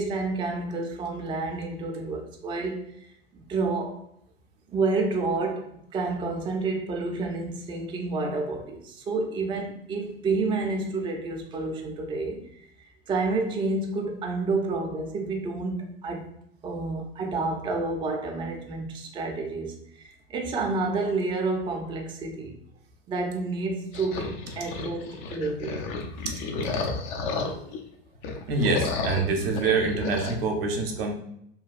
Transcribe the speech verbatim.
and chemicals from land into rivers, while draw while drought can concentrate pollution in sinking water bodies. So even if we manage to reduce pollution today, climate change could undo progress if we don't ad- uh, adapt our water management strategies. It's another layer of complexity that needs to be addressed globally. Yes, and this is where international cooperations come